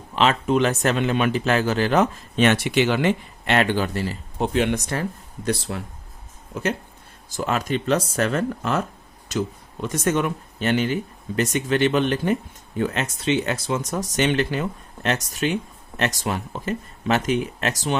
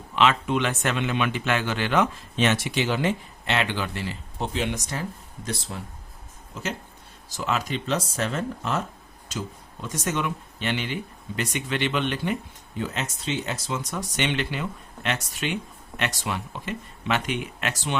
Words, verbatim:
आठ to lie सेवन ले multiply गरेर यहाँ चाहिँ के गर्ने add गर्दिने hope you understand this one okay so are three plus seven are two हो त्यसै गरौँ यहाँनिर बेसिक भेरिएबल लेख्ने यो एक्स थ्री एक्स वन छ सेम लेख्ने हो एक्स थ्री एक्स वन ओके माथि एक्स वन